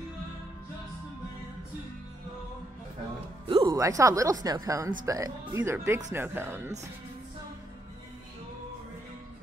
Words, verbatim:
Ooh, I saw little snow cones, but these are big snow cones.